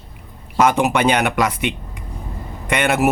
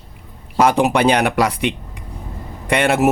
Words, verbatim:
patong pa niya na plastic. Kaya nagmumula